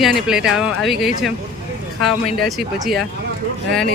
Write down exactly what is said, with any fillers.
ભજીયાની plate આવી ગઈ છે. ખાવા માંડ્યા છીએ ભજીયા.